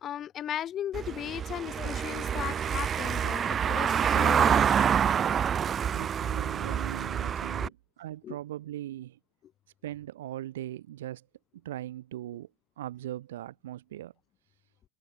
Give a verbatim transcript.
Um, imagining the debates and discussions that I'd probably spend all day just trying to observe the atmosphere.